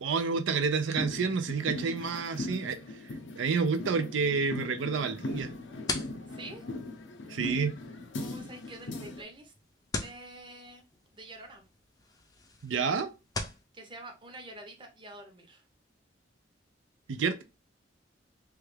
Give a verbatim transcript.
Oh, me gusta caleta esa canción, no sé si cacháis más así. A mí me gusta porque me recuerda a Valdivia. ¿Sí? Sí. ¿Cómo sabes que yo tengo mi playlist de, de Llorona? ¿Ya? Que se llama Una lloradita y a dormir. ¿Y qué?